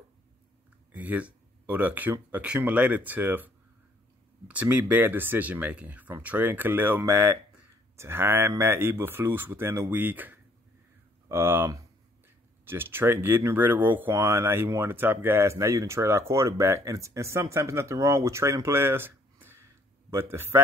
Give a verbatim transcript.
his or the accumulative, to me, bad decision making, from trading Khalil Mack to hiring Matt Eberflus within a week, um, just trading, getting rid of Roquan. Now he one of the top guys. Now you can trade our quarterback, and and sometimes there's nothing wrong with trading players, but the fact